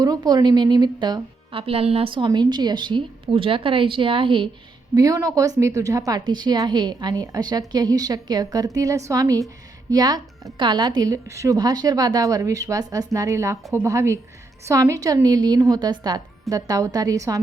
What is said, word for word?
गुरुपौर्णिमेनिमित्त आपल्याला स्वामींची अशी पूजा करायची आहे. भिऊ नकोस, मी तुझ्या पाठीशी आहे आणि अशक्य ही शक्य करतील स्वामी. या कालातील शुभाशीर्वादावर विश्वास असणारे लाखो भाविक स्वामीचरणी लीन होत असतात. दत्तावतारी स्वामी